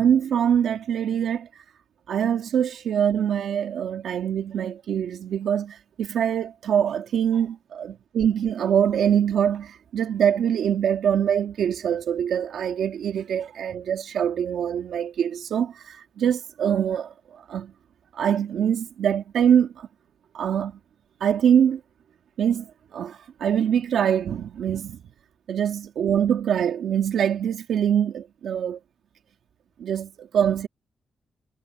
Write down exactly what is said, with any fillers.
learn from that lady that I also share my uh, time with my kids, because if I thought think uh, thinking about any thought, just that will impact on my kids also, because I get irritated and just shouting on my kids. So just uh, uh, I means that time uh, I think means uh, I will be cried, means I just want to cry, means like this feeling uh, just comes.